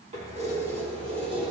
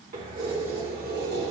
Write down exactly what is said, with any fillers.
(no speech)